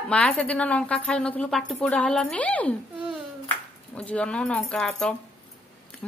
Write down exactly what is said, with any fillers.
माँ से दिन लंका खाई नथुलु पाटी पोड़ा हलानी मो झील न लंका तो